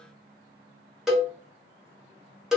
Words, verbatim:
(no speech)